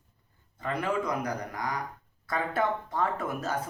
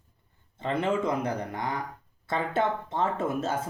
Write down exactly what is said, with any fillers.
run out வந்ததுன்னா கரெக்டாக பாட்டை வந்து அசம்பிள்